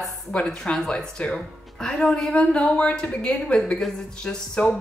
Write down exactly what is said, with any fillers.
That's what it translates to. I don't even know where to begin with because it's just so